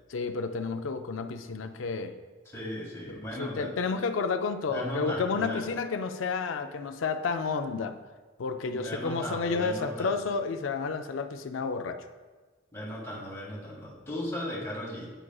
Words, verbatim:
Sí, pero tenemos que buscar una piscina que... Sí, sí, Sí, bueno, te- te- tenemos que acordar con todo, que déjame busquemos una anotar, piscina que no sea, que no sea tan honda, porque yo ve sé cómo son anotando, ellos ve anotando, desastrosos y se van a lanzar a la piscina borrachos. ve anotando, ve anotando. Tusa de Karol G.